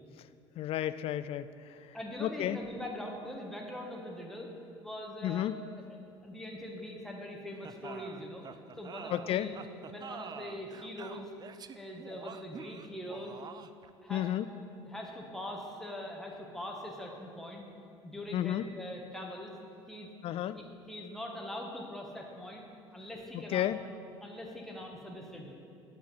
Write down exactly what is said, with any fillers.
Right, right, right. And you know the, the, the Okay. background, you know, the background of the riddle was uh, Mm-hmm. the ancient Greeks had very famous stories. You know, so one of the Okay. when one of the heroes is uh, one of the Greek heroes has Mm-hmm. has to pass uh, has to pass a certain point during his Mm-hmm. uh, travels. He, he Uh-huh. he is not allowed to cross that point unless he can answer Okay. unless he can answer this riddle.